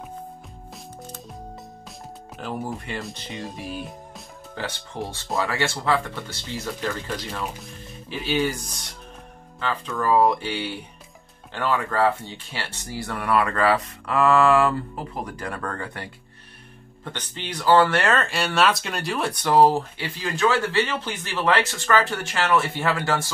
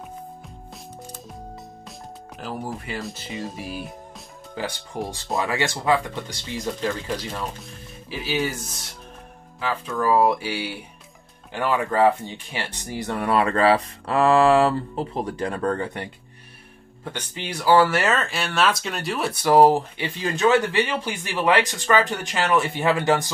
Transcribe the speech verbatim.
And we'll move him to the best pull spot. And I guess we'll have to put the speeds up there because, you know, it is, after all, a an autograph, and you can't sneeze on an autograph. Um, we'll pull the Denneberg, I think. Put the speeds on there, and that's going to do it. So if you enjoyed the video, please leave a like. Subscribe to the channel if you haven't done so.